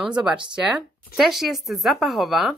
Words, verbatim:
Zobaczcie. Też jest zapachowa.